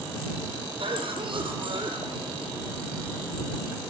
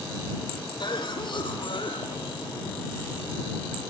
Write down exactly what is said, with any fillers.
(no speech)